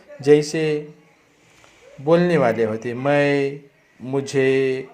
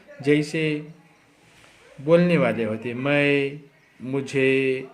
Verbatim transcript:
जैसे बोलने वाले होते मैं, मुझे,